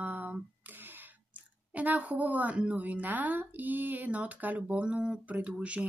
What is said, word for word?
една хубава новина и едно така любовно предложение.